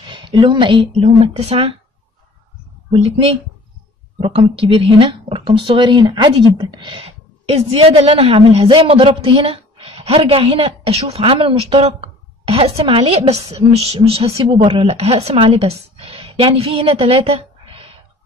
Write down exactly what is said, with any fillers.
اللي هما ايه؟ اللي هما التسعة والاتنين، الرقم الكبير هنا والرقم الصغير هنا. عادي جدا. الزيادة اللي انا هعملها زي ما ضربت هنا، هرجع هنا اشوف عامل مشترك هقسم عليه، بس مش مش هسيبه بره، لا هقسم عليه بس. يعني في هنا تلاتة